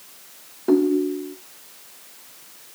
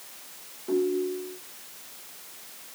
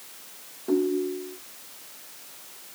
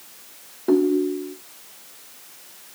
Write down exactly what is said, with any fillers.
(no speech)